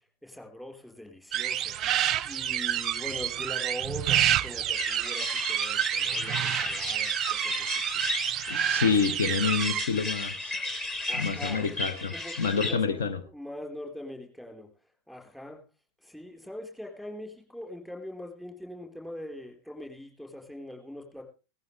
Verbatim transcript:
Es sabroso, es delicioso. Y bueno, y el arroz, así con las verduras y todo eso, ¿no? Y las ensaladas y cosas de ese tipo. Sí, tienen un estilo más, más Ajá, americano, un más poquito más, norteamericano. más norteamericano. Ajá. Sí, sabes que acá en México, en cambio, más bien tienen un tema de romeritos, hacen algunos platos